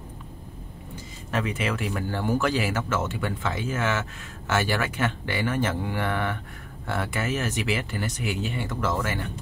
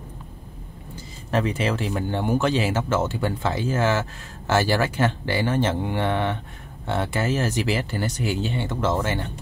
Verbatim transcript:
À, vì theo thì mình muốn có giới hạn tốc độ thì mình phải uh, uh, direct ha, để nó nhận uh, uh, cái giê pê ét thì nó sẽ hiện giới hạn tốc độ đây nè.